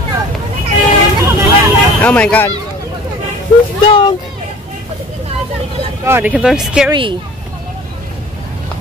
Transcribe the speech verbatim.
Oh my god. Dog. God, because they're scary.